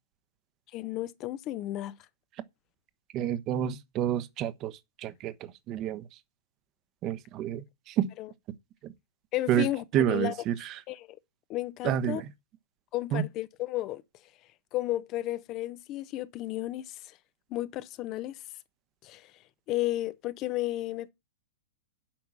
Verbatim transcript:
Que no estamos en nada. Que estamos todos chatos, chaquetos, diríamos. Este, Pero, en Pero, fin, ¿qué te iba a bueno, la verdad decir? que me Ah, encanta dime. ¿Mm? compartir como, como preferencias y opiniones muy personales, eh, porque me, me